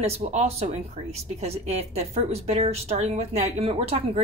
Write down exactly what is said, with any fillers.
This will also increase, because if the fruit was bitter starting with, now I mean, we're talking